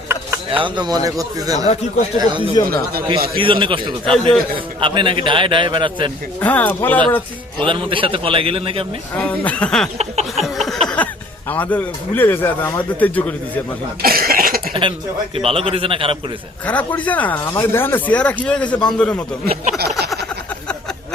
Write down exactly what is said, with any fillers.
এখন তো মনে করতেছেন আমরা কি কষ্ট করতেছি আমরা কি জন্য কষ্ট করতে আপনি নাকি ঢায় ঢায় বেড়াচ্ছেন হ্যাঁ পলাই বেড়াচ্ছি প্রধানমন্ত্রীর সাথে পলাই গেলেন নাকি আপনি আমাদের ভুলে গেছে আমাদের তেজ্য করে দিয়েছে ভালো করেছে না খারাপ করেছে খারাপ করেছে না আমাদের দেখেন চেহারা কি হয়ে গেছে বান্দরের মতো